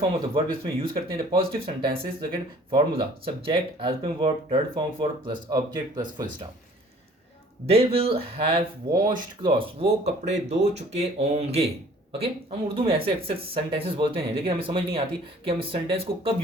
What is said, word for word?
Form of the verb इसमें use करते हैं positive sentences second formula subject helping verb third form for plus object plus full stop they will have washed clothes वो कपड़े धो चुके होंगे okay okay? हम उर्दू में ऐसे अक्सर सेंटेंसेस बोलते हैं लेकिन हमें समझ नहीं आती कि हम इस सेंटेंस को कब